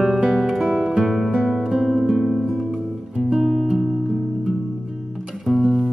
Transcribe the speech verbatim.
(no speech)